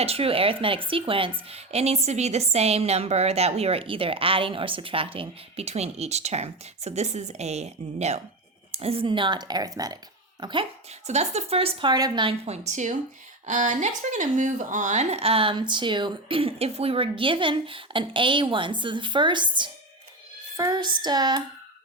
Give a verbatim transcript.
a true arithmetic sequence, it needs to be the same number that we are either adding or subtracting between each term. So this is a no. This is not arithmetic. Okay, so that's the first part of nine point two. Uh, next, we're going to move on um, to if we were given an A one. So the first, first, uh,